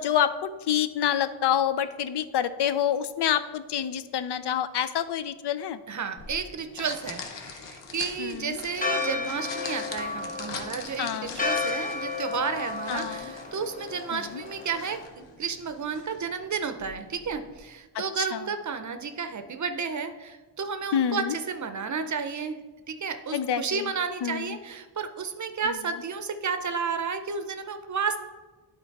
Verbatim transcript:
जो आपको ठीक ना लगता हो बट फिर भी करते हो, उसमें आप कुछ चेंजेस करना चाहो, ऐसा कोई रिचुअल है? हाँ, एक रिचुअल्स है कि हुँ। जैसे जन्माष्टमी आता है हम हमारा जो एक हाँ, रिचुअल्स है, जो त्योहार है हमारा, हाँ। तो उसमें जन्माष्टमी हुँ। में क्या है, कृष्ण भगवान का जन्मदिन होता है, ठीक है? तो अगर अच्छा। उनका कान्हा जी का हैप्पी बर्थडे है, तो हमें उनको अच्छे हुँ। से मनाना चाहिए, ठीक है? उस खुशी एग्ज़ैक्टली। मनानी चाहिए, हुँ, पर उसमें क्या हुँ। सदियों से क्या चला आ रहा है कि उस दिन हमें उपवास